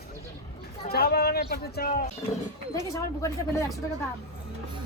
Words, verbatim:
চা বাগানের পাশে চা দেখি সবার বুকারিটা পেলে একশো টাকা দাম।